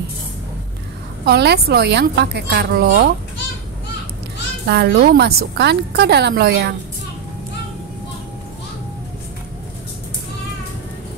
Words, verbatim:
Oles loyang pakai Carlo, lalu masukkan ke dalam loyang.